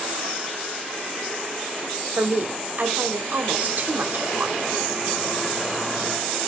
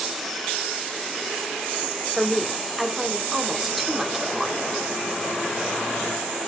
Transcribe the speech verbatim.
For me, I find it almost too much at once.